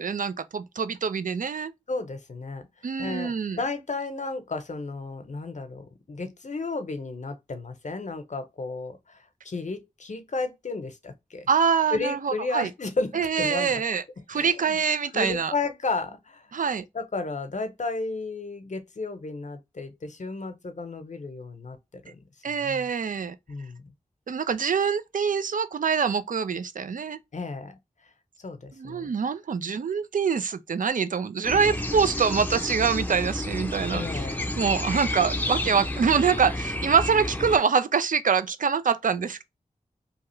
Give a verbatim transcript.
え、なんか、と飛び飛びでね。そうですね。うえ、ーん。大体なんかその、なんだろう、月曜日になってません？なんかこう、切り切り替えっていうんでしたっけ？ああ、なるほど、振り振りあはい。じゃなええええくてなんだっええええ。振り替えみけ？振たいな。り替えか。はい。だから大体月曜日になっていて、週末が伸びるようになってるんですえええよね。えええ。うん。でもなんかジューンティーンスはこないだは木曜日でしたよね。ええ、そうですね。なんなんなん、ジューンティーンスって何と思って、ジュライフォースとはまた違うみたいだしみたいな。ええ。もう、あ、なんか、わけわもうなんか、今更聞くのも恥ずかしいから聞かなかったんです